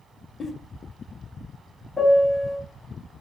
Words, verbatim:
(no speech)